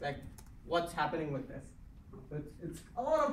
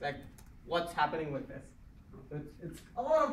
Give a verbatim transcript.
like what's happening with this. So it's, it's a lot of